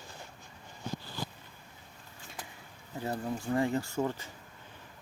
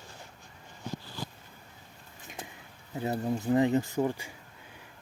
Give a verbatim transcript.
Рядом з нею сорт